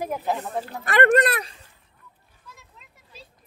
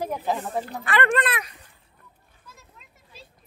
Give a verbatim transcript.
Aduh, mana?